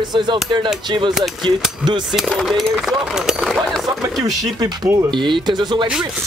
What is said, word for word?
Versões alternativas aqui do Single Layers. Olha só como é que o chip pula. E tem um lag rip.